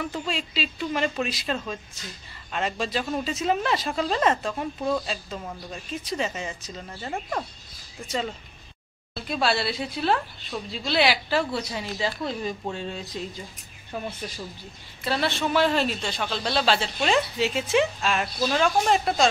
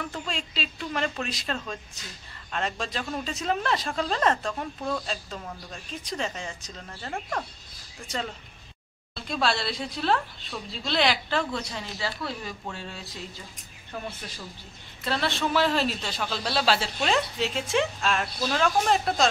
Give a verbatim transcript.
তবু একটু একটু মানে পরিষ্কার হচ্ছে। আর একবার যখন উঠেছিলাম না সকালবেলা, তখন পুরো একদম অন্ধকার, কিচ্ছু দেখা যাচ্ছিল না, জানো তো। তো চলো, কালকে বাজার এসেছিল, সবজিগুলো একটাও গোছায়নি, দেখো এইভাবে পড়ে রয়েছে এই যে সমস্ত সবজি, কেননা সময় হয়নি তো, সকালবেলা বাজার করে রেখেছি আর কোনো রকম একটা